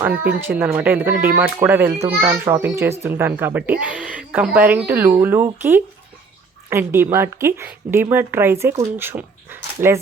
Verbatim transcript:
అనిపించింది అనమాట. ఎందుకంటే డిమార్ట్ కూడా వెళ్తుంటాను, షాపింగ్ చేస్తుంటాను కాబట్టి. కంపేరింగ్ టు లూలుకి అండ్ డిమార్ట్కి డిమార్ట్ ప్రైసే కొంచెం లెస్